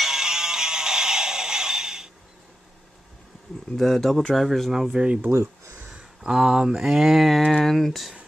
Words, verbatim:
The double driver is now very blue. Um, and